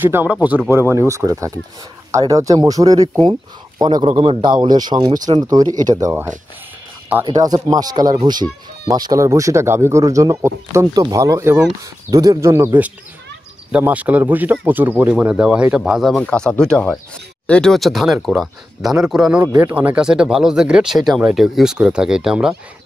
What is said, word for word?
সেটা আমরা প্রচুর পরিমাণে ইউজ করে থাকি। আর এটা হচ্ছে মসুরেরই কুন, অনেক রকমের ডাউলের সংমিশ্রণ তৈরি, এটা দেওয়া হয়। আর এটা আছে মাসকালার ভুসি। মাসকালার ভুসিটা গাভী গরুর জন্য অত্যন্ত ভালো এবং দুধের জন্য বেস্ট। এটা মাসকালার ভুসিটা প্রচুর পরিমাণে দেওয়া হয়, এটা ভাজা এবং কাঁচা দুইটা হয়। এটা হচ্ছে ধানের কোড়া। ধানের কোড়ানোর গ্রেড অনেক আছে, এটা ভালো যে গ্রেড সেইটা আমরা এটা ইউজ করে থাকি। এটা আমরা